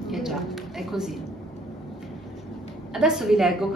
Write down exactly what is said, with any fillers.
E già, è così. Adesso vi leggo